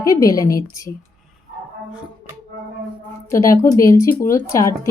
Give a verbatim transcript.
বেলে নিচ্ছি। তো দেখো বেলছি পুরো চার